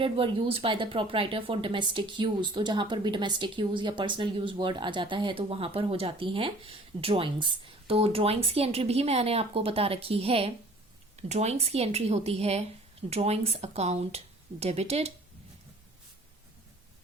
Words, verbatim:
Were used by the proprietor for domestic use, तो जहां पर भी डोमेस्टिक यूज या पर्सनल यूज वर्ड आ जाता है तो वहां पर हो जाती हैं ड्राइंग्स। तो ड्राइंग्स की एंट्री भी मैंने आपको बता रखी है। ड्राइंग्स की एंट्री होती है ड्राइंग्स अकाउंट डेबिटेड,